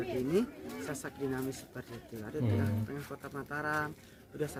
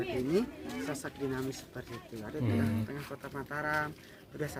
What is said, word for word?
Seperti ini, sasak dinamis seperti itu. Ada di hmm. tengah kota Mataram. Udah